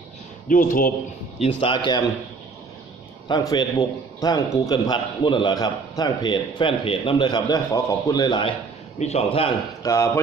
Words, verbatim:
YouTube Instagram ทาง Facebook ทาง Google พัดมุ่นนั่นแหละครับทางเพจแฟนเพจนำเลยครับเด้อขอขอบคุณหลายๆมีช่องทางกับ